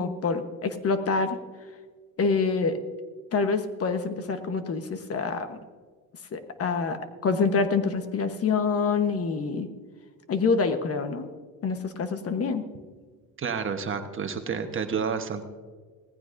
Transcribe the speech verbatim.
por explotar, eh, tal vez puedes empezar, como tú dices, a, a concentrarte en tu respiración y ayuda, yo creo, ¿no? En estos casos también. Claro, exacto, eso te, te ayuda bastante.